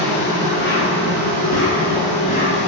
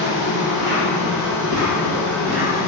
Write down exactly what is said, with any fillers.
(no speech)